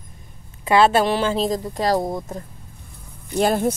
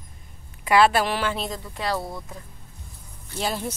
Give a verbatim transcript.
Cada uma mais linda do que a outra. E elas não